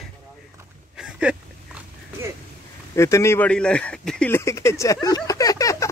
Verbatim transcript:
इतनी बड़ी लड़की लेके चल